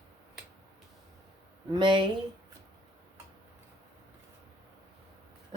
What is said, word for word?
May